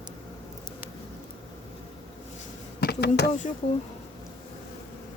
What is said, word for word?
조금 떠주고